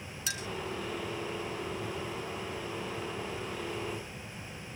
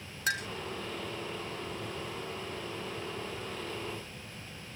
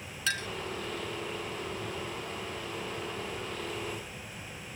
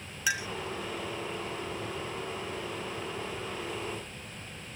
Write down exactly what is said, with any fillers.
(no speech)